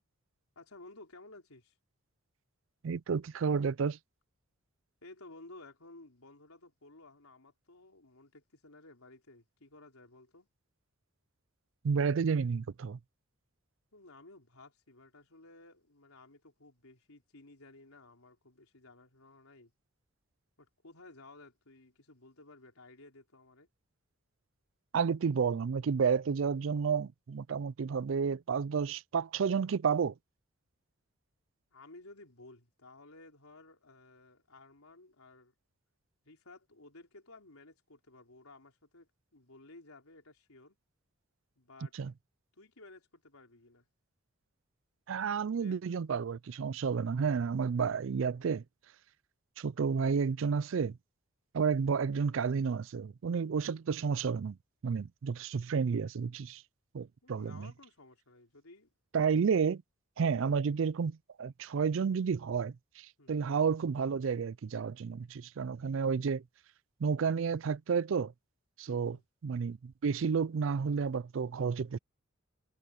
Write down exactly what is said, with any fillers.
আচ্ছা বন্ধু, কেমন আছিস? এই তো, কি খবর রে তোর? এই তো বন্ধু, এখন বন্ধটা তো পড়লো, এখন আমার তো মন টেকতেছে না রে বাড়িতে। কি করা যায় বলতো? বেড়াতে যাবি নি কোথাও? হুম, আমিও ভাবছি, বাট আসলে মানে আমি তো খুব বেশি চিনি জানি না, আমার খুব বেশি জানাশোনা নাই। বাট কোথায় যাওয়া যায়, তুই কিছু বলতে পারবি? একটা আইডিয়া দে তো আমারে। আগে তুই বল, আমরা কি বেড়াতে যাওয়ার জন্য মোটামুটি ভাবে পাঁচ দশ পাঁচ ছ জন কি পাবো? আমি যদি বলি তাহলে ধর, আহ, আরমান আর রিফাত, ওদেরকে তো আমি ম্যানেজ করতে পারবো, ওরা আমার সাথে বললেই যাবে, এটা শিওর। বাট আচ্ছা, তুই কি ম্যানেজ করতে পারবি কিনা? আমি যে দুইজন পারবো আর কি, সমস্যা হবে না। হ্যাঁ, আমার বা- ইয়াতে ছোট ভাই একজন আছে, আবার এক ব- একজন কাজিনও আছে। উনি, ওর সাথে তো সমস্যা হবে না, মানে যথেষ্ট ফ্রেন্ডলি আছে, বুঝছিস? হুম, প্রবলেম নেই। আমার কোনো সমস্যা নেই যদি। তাইলে হ্যাঁ, আমরা যদি এরকম আহ, ছয় জন যদি হয়, হুম। তাহলে হাওর খুব ভালো জায়গা আর কি যাওয়ার জন্য, বুঝছিস? কারণ ওখানে ওই যে নৌকা নিয়ে থাকতে হয় তো। সো হুম। মানে বেশি লোক না হলে আবার তো খরচে পড়ে।